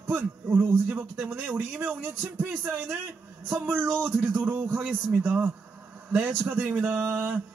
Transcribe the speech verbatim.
예쁜 우리 옷을 입었기 때문에 우리 임영웅님 친필 사인을 선물로 드리도록 하겠습니다. 네, 축하드립니다.